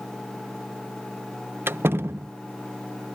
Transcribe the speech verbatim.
(no speech)